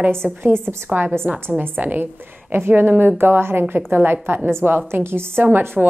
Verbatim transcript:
So please subscribe as not to miss any. If you're in the mood, go ahead and click the like button as well. Thank you so much for watching.